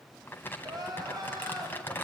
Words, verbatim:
(no speech)